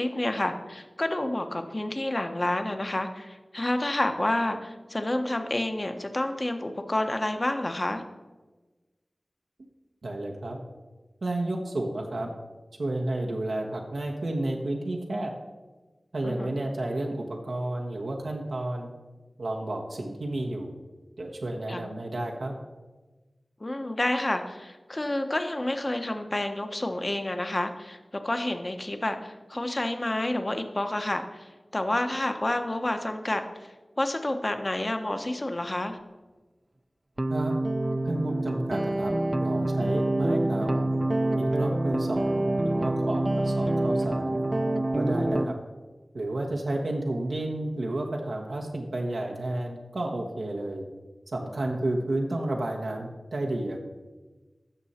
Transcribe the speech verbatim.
ลิปเนี่ยค่ะก็ดูเหมาะกับพื้นที่หลังร้านอะนะคะถ้าถ้าหากว่าจะเริ่มทำเองเนี่ยจะต้องเตรียมอุปกรณ์อะไรบ้างเหรอคะได้เลยครับแปลงยกสูงนะครับช่วยให้ดูแลผักง่ายขึ้นในพื้นที่แคบถ้าอือฮึยังไม่แน่ใจเรื่องอุปกรณ์หรือว่าขั้นตอนลองบอกสิ่งที่มีอยู่เดี๋ยวช่วยแนะนำค่ะให้ได้ครับ อืมได้ค่ะคือก็ยังไม่เคยทำแปลงยกสูงเองอะนะคะแล้วก็เห็นในคลิปอะเขาใช้ไม้หรือว่าอิฐบล็อกอะค่ะแต่ว่าถ้าหากว่างบอะจำกัดวัสดุแบบไหนอะเหมาะที่สุดเหรอคะครับถ้างบจำกัดนะครับลองใช้ไม้เก่าอิฐบล็อกมือสองหรือว่าขอบกระสอบข้าวสารก็ได้นะครับหรือว่าจะใช้เป็นถุงดินหรือว่ากระถางพลาสติกใบใหญ่แทนก็โอเคเลยสำคัญคือพื้นต้องระบายน้ำได้ดีอะ